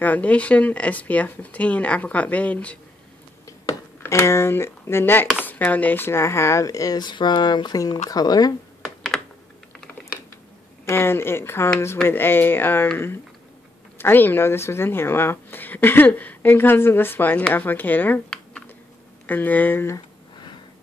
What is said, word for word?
foundation, S P F fifteen, apricot beige. And the next foundation I have is from Clean Color. And it comes with a, um, I didn't even know this was in here, wow. It comes with a sponge applicator. And then